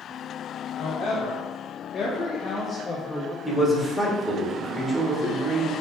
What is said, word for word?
However, every ounce of her... He was a frightful little creature with a green